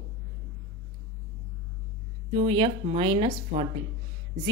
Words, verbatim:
two f minus forty.